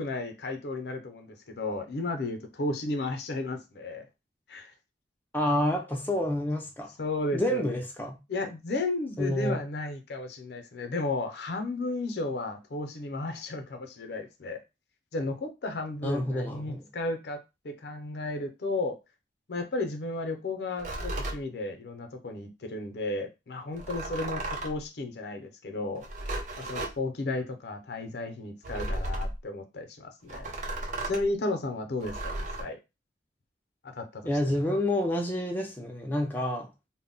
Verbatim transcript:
ない回答になると思うんですけど、今で言うと投資に回しちゃいますね。ああ、やっぱそうなりますか。そうです全部ですか。いや、全部ではないかもしれないですね。でも、半分以上は投資に回しちゃうかもしれないですね。じゃあ、残った半分何に使うかって考えると、まあ、やっぱり自分は旅行がすごく趣味でいろんなとこに行ってるんで、まあ、本当にそれも渡航資金じゃないですけど、まあ、その飛行機代とか滞在費に使うかなって思ったりしますね。ちなみに太郎さんはどうですか、実際。当たったといや、して。自分も同じですね。なんか、